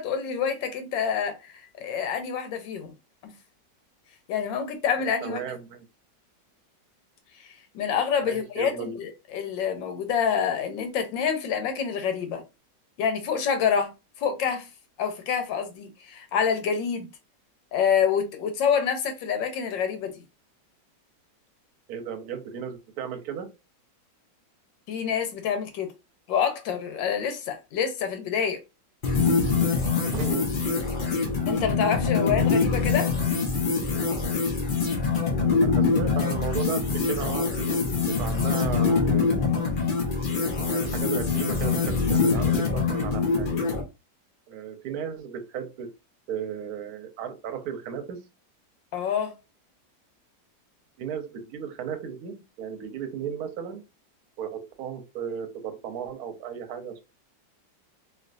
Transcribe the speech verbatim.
تقول لي هوايتك أنت آآ أنهي واحدة فيهم؟ يعني ممكن تعمل أنهي واحدة تمام ماشي. من أغرب ماشي الهوايات يالّا بينا. ال الموجودة إن أنت تنام في الأماكن الغريبة، يعني فوق شجرة، فوق كهف أو في كهف قصدي، على الجليد، آآ وت وتصوّر نَفْسك في الأماكن الغريبة دي. إيه ده بجد في ناس بتعمل كده؟ في ناس بتعمل كده وأكتر، أنا لسه، لسه في البداية. أنت ما تعرفش هوايات غريبة كده؟ أنا سمعت عن الموضوع ده قبل كده آه، في ناس بيبقى عندها يعني حاجات غريبة كده بتحب تعملها، أنا كنت باسمع عنها يعني آآ في ناس بتحب ت عار تعرفي الخنافس؟ آه. في ناس بتجيب الخنافس دي، يعني بيجيب اتنين مثلًا ويحطهم في في برطمان أو في أي حاجة